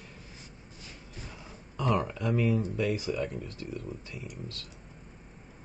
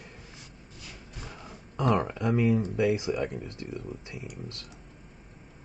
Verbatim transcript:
Alright, I mean, basically I can just do this with teams.